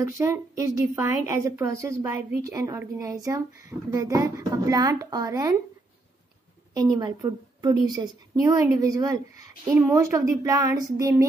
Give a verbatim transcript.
Production is defined as a process by which an organism, whether a plant or an animal, pro produces new individual. In most of the plants, they make